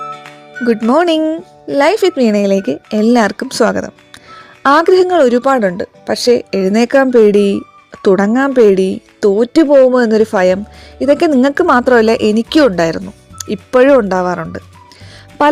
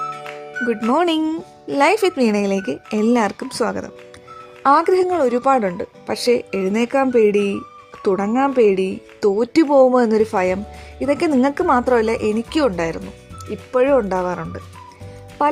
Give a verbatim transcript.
Good morning. Life with മീനയിലേക്ക് എല്ലാവർക്കും സ്വാഗതം. ആഗ്രഹങ്ങൾ ഒരുപാടുണ്ട്, പക്ഷേ എഴുന്നേക്കാൻ പേടി, തുടങ്ങാൻ പേടി, തോറ്റു പോകുമോ എന്നൊരു ഭയം, ഇതൊക്കെ നിങ്ങൾക്ക് മാത്രമല്ല എനിക്കും ഉണ്ടായിരുന്നു, ഇപ്പോഴും ഉണ്ടാവാറുണ്ട്.